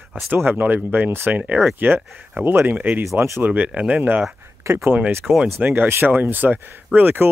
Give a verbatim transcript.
I still have not even been and seen Eric yet. Uh, we'll let him eat his lunch a little bit and then uh, keep pulling these coins and then go show him. So really cool.